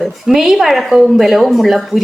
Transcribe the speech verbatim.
May വഴക്കവും ബലവുമുള്ള പുരി